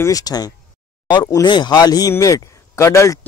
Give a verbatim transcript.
activist हैं और उन्हें हाल ही में कडल